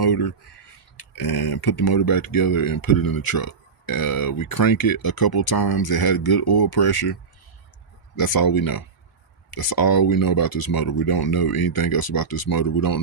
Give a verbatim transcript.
motor and put the motor back together and put it in the truck. Uh, we crank it a couple times. It had good oil pressure. That's all we know. That's all we know about this motor. We don't know anything else about this motor. We don't